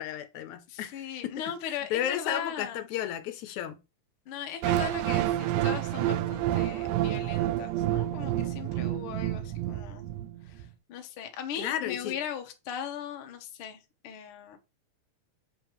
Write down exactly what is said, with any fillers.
además. Sí, no, pero es Pero en esa época está verdad. piola, qué sé yo. No, es verdad lo que decís, todas son bastante violentas, ¿no? Como que siempre hubo algo así como. No sé, a mí Claro, y me sí. hubiera gustado, no sé. eh,